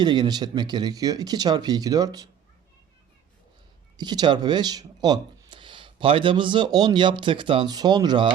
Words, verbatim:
ile genişletmek gerekiyor. iki çarpı iki dört. iki çarpı beş on. Paydamızı on yaptıktan sonra